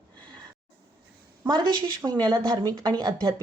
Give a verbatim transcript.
मार्गशीर्ष महिन्याला धार्मिक आणि आध्यात्मिक